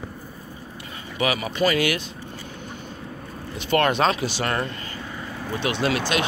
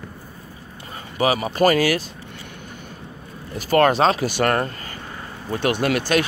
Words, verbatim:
But my point is, as far as I'm concerned, with those limitations,